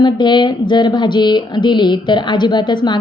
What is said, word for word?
मध्ये जर भाजी दिली तर अजिबातच माग